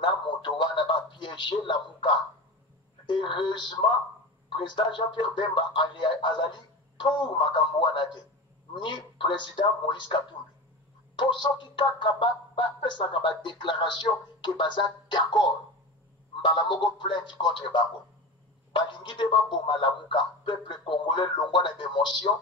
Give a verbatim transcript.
na moto wana ba piéger la muka. Heureusement, président Jean-Pierre Bemba azali pour makambo wana te. Ni président Moïse Katumbi. Pour ceux qui ont une déclaration que baza d'accord, mbalamogo plainte contre bango. Balingi de babo malamuka, peuple congolais longwa na émotion,